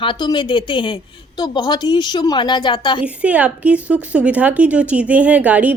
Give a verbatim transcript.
हाथों में देते हैं तो बहुत ही शुभ माना जाता है। इससे आपकी सुख सुविधा की जो चीज़ें हैं, गाड़ी